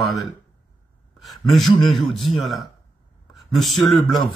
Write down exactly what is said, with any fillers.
avec. Mais journée jeudi là, Monsieur Leblanc